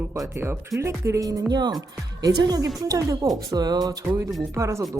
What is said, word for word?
것 같아요. 블랙 그레이는요 예전 여기 품절되고 없어요. 저희도 못 팔아서